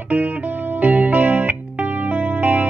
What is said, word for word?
(no speech)